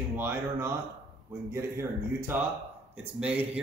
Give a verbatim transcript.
wide or not. We can get it here in Utah. It's made here.